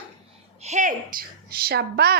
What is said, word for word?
head, shabash.